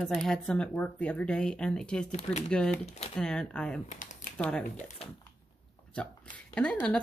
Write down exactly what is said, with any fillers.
because I had some at work the other day and they tasted pretty good and I thought I would get some. So, and then another